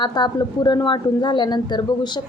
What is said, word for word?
आता आपलं पुरण वाटून झाल्यानंतर बघू शकता